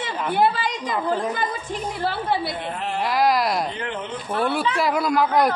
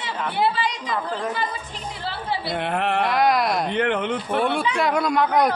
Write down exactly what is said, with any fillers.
হলুদটা এখনো মাখা